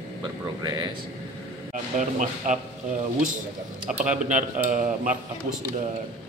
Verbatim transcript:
berprogres. Kabar markup uh, W U S, apakah benar uh, markup W U S udah